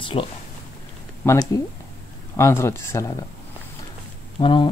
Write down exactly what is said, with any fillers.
లో మనకి ఆన్సర్ వచ్చేసేలాగా మనం